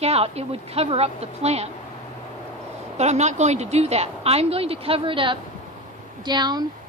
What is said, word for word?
out, it would cover up the plant. But I'm not going to do that. I'm going to cover it up down